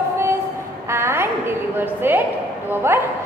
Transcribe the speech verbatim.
office and delivers it to our